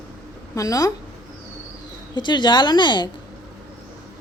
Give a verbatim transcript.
মানো খিচুড়ি জাল অনেক।